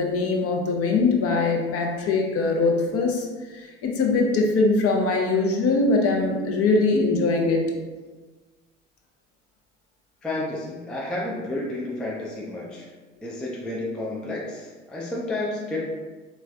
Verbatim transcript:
The Name of the Wind by Patrick uh, Rothfuss. It's a bit different from my usual, but I'm really enjoying it. Fantasy. I haven't dwelled into fantasy much. Is it very complex? I sometimes get